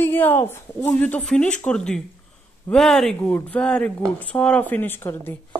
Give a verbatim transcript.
ओ ये तो फिनिश कर दी। वेरी गुड वेरी गुड, सारा फिनिश कर दी।